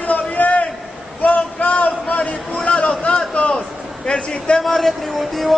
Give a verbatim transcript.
bien, Foncaus manipula los datos. El sistema retributivo